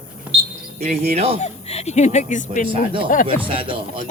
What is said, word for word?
Pilipino? Yung nag-spin mo. Pwersado, pwersado.